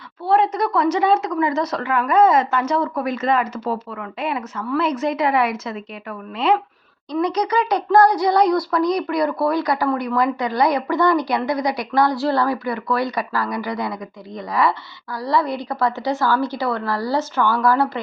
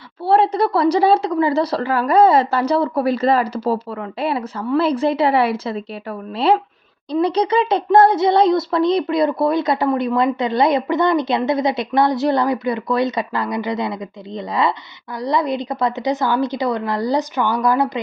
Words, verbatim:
போகிறதுக்கு கொஞ்ச நேரத்துக்கு முன்னாடி தான் சொல்கிறாங்க தஞ்சாவூர் கோவிலுக்கு தான் அடுத்து போக போகிறோன்ட்டு. எனக்கு செம்ம எக்ஸைட்டட் ஆகிடுச்சு அது கேட்ட உடனே. இன்றைக்கி இருக்கிற டெக்னாலஜியெல்லாம் யூஸ் பண்ணி இப்படி ஒரு கோவில் கட்ட முடியுமான்னு தெரில. எப்படி தான் இன்றைக்கி எந்த வித டெக்னாலஜியும் இல்லாமல் இப்படி ஒரு கோவில் கட்டினாங்கன்றது எனக்கு தெரியல. நல்லா வேடிக்கை பார்த்துட்டு சாமிக்கிட்ட ஒரு நல்ல ஸ்ட்ராங்கான ப்ரே